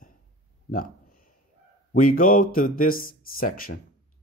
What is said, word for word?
Now, we go to this section.